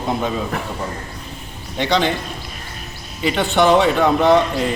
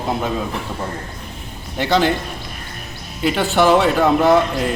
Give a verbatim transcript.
আমরা ব্যবহার করতে পারবো। এখানে এটা ছাড়াও এটা আমরা